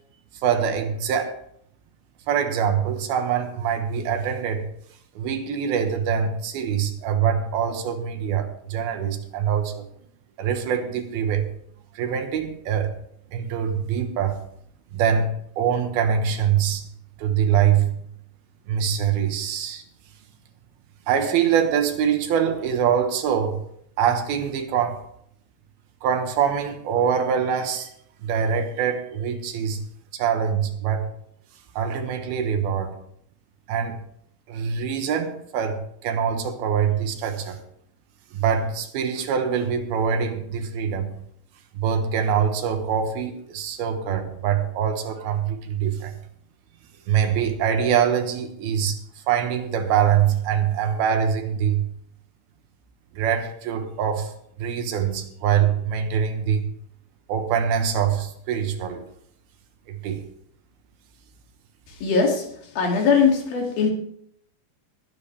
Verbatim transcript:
For the exa- for example, someone might be attended weekly rather than series, uh, but also media, journalist, and also reflect the prevent, preventing uh, into deeper than own connections to the life mysteries. I feel that the spiritual is also asking the con- conforming over wellness directed, which is challenge but ultimately reward. And reason for can also provide the structure, but spiritual will be providing the freedom. Both can also coffee soaked, but also completely different. Maybe ideology is finding the balance and embarrassing the gratitude of reasons while maintaining the openness of spirituality. Yes, another inspira-